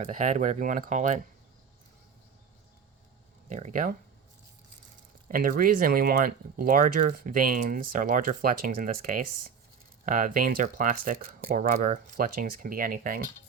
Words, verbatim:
or the head, whatever you want to call it. There we go. And the reason we want larger veins, or larger fletchings in this case, uh, veins are plastic or rubber, fletchings can be anything,